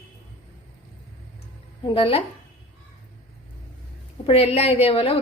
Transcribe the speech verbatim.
ഉണ്ടല്ലേ. അപ്പോഴെല്ലാം ഇതേപോലെ